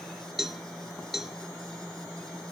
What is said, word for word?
(no speech)